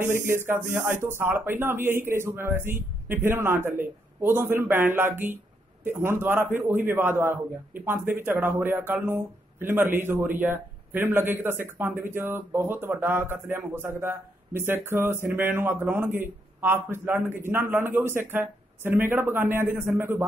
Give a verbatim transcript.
ਵਾਰੀ ਕਲੇਸ਼ ਕਰਦੀ ਆ। ਅੱਜ ਤੋਂ ਸਾਲ ਪਹਿਲਾਂ ਵੀ ਇਹੀ ਕਲੇਸ਼ ਹੋਇਆ ਹੋਇਆ ਸੀ ਵੀ ਫਿਲਮ ਨਾ ਚੱਲੇ, ਉਦੋਂ ਫਿਲਮ ਬੈਨ ਲੱਗ ਗਈ ਤੇ ਹੁਣ ਦੁਬਾਰਾ ਫਿਰ ਉਹੀ ਵਿਵਾਦ ਵਾਰ ਹੋ ਗਿਆ। ਇਹ ਪੰਥ ਦੇ ਵਿੱਚ ਝਗੜਾ ਹੋ ਰਿਹਾ, ਕੱਲ ਨੂੰ ਫਿਲਮ ਰਿਲੀਜ਼ ਹੋ ਰਹੀ ਹੈ, ਫਿਲਮ ਲੱਗੇਗੀ ਤਾਂ ਸਿੱਖ ਪੰਥ ਦੇ ਵਿੱਚ ਬਹੁਤ ਵੱਡਾ ਕਤਲੇਆਮ ਹੋ ਸਕਦਾ ਵੀ ਸਿੱਖ ਸਿਨੇਮੇ ਨੂੰ ਅੱਗ ਲਾਉਣਗੇ, ਆਪਸ ਵਿੱਚ ਲੜਨਗੇ, ਜਿਨ੍ਹਾਂ ਨੂੰ ਲੜਨਗੇ ਉਹ ਵੀ ਸਿੱਖ ਹੈ। ਸਿਨੇਮੇ ਕਿਹੜਾ ਬਗਾਨੇ ਆਂਦੇ ਜਾਂ ਸਿਨੇਮੇ ਕੋਈ